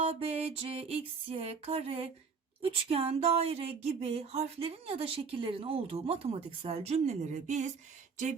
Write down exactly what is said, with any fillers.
A, B, C, X, Y, kare, üçgen, daire gibi harflerin ya da şekillerin olduğu matematiksel cümlelere biz cebir